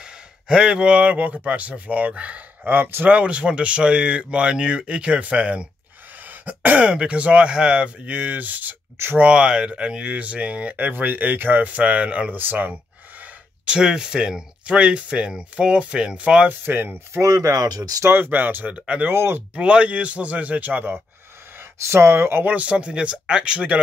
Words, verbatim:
Hey everyone, welcome back to the vlog. Um, today I just wanted to show you my new Eco Fan because I have used, tried and using every Eco Fan under the sun. Two fin, three fin, four fin, five fin, flue mounted, stove mounted, and they're all as bloody useless as each other. So I wanted something that's actually going to